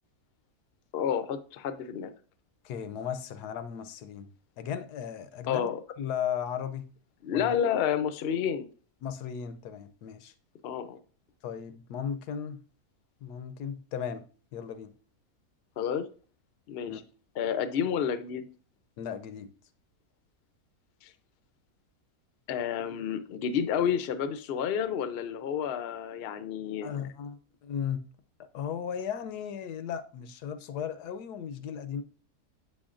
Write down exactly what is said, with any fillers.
اه، حط حد في دماغك. اوكي، ممثل، هنلعب ممثلين أجن... آه، أجنبي اه. ولا عربي لا ولا لا، مصريين. مصريين؟ تمام ماشي. اه. طيب ممكن، ممكن تمام، يلا بينا. خلاص. مم. ماشي. آه، قديم ولا جديد؟ لا جديد. آم، جديد قوي، الشباب الصغير ولا اللي هو يعني؟ آه، مم. هو يعني لا، مش شباب صغير قوي ومش جيل قديم.